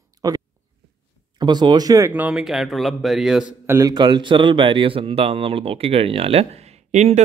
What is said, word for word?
okay, അപ്പോൾ socio economic ആയിട്ടുള്ള barriers അല്ലെങ്കിൽ കൾച്ചറൽ ബാരിയേഴ്സ് എന്താണെന്ന് നമ്മൾ നോക്കിക്കഴിഞ്ഞാൽ ഇൻഡ